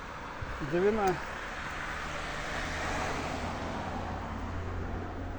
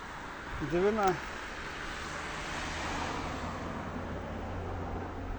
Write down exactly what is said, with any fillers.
Дивина.